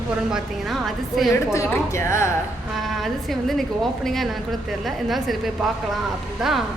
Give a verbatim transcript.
போகிறோன்னு பார்த்தீங்கன்னா அதிசயம் எடுத்துக்கிட்டு அதிசயம் வந்து இன்றைக்கி ஓப்பனிங்காக என்னன்னு கூட தெரியல, இருந்தாலும் சரி போய் பார்க்கலாம் அப்படி தான்